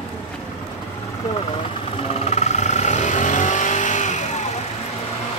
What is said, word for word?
今日の